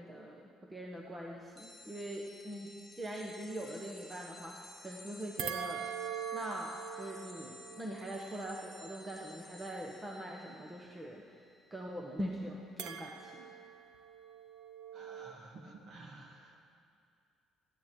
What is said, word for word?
和别人的关系，因为你既然已经有了另一半的话，粉丝会觉得，那就是你，那你还在出来活动干什么？你还在贩卖什么？就是跟我们的这种这种感情。